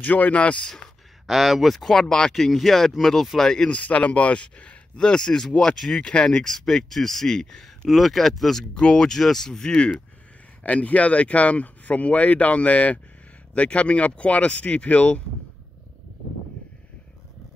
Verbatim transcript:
Join us uh, with quad biking here at Middelvlei in Stellenbosch. This is what you can expect to see. Look at this gorgeous view. And here they come from way down there. They're coming up quite a steep hill.